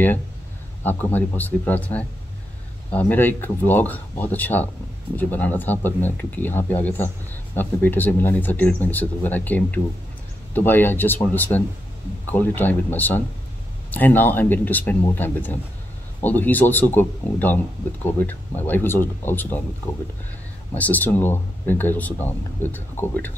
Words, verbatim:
आपको हमारी बहुत सारी प्रार्थनाएं। मेरा एक व्लॉग बहुत अच्छा मुझे बनाना था, पर मैं क्योंकि यहाँ पे आ गया था, मैं अपने बेटे से मिला नहीं था डेढ़ महीने से। तो when I came to Dubai I just wanted to spend quality time with my son, and now I'm getting to spend more time with him. Although he's also down with COVID, my wife is also down with COVID, my sister-in-law Rinka is also down with COVID.